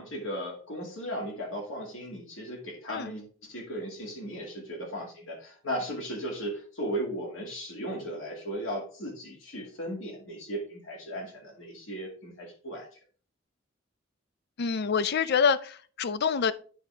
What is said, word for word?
这个公司让你感到放心，你其实给他嗯。们一些个人信息，你也是觉得放心的。那是不是就是作为我们使用者来说，要自己去分辨哪些平台是安全的，哪些平台是不安全的？嗯，我其实觉得主动地